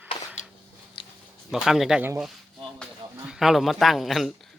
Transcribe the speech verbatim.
บ่คำอยากได้ยังบ่เฮาหลบมาตั้ง